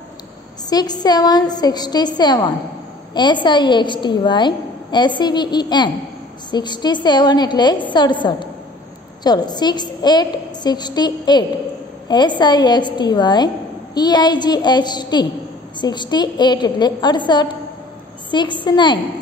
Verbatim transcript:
Six seven sixty seven S I x T Y S E V E N sixty seven एटले सड़सठ। चलो six eight sixty eight S I x T Y E I ji H T sixty eight एटले अड़सठ। Six nine